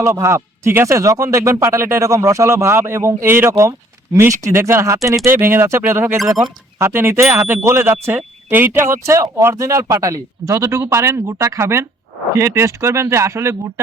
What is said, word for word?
রসালো ভাব, ঠিক আছে। যখন দেখবেন পাটালিটা এরকম রসালো ভাব এবং এইরকম মিষ্টি, দেখছেন হাতে নিতে ভেঙে যাচ্ছে প্রিয় দর্শক, এই দেখুন হাতে নিতে হাতে গলে যাচ্ছে, এইটা হচ্ছে অরিজিনাল পাটালি। যতটুকু পারেন গুড়টা খাবেন, খেয়ে টেস্ট করবেন যে আসলে গুড়টা